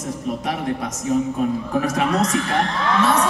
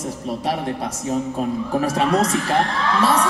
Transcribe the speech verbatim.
explotar de pasión con, con nuestra música. Más